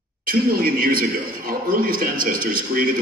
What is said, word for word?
Two million years ago, our earliest ancestors created the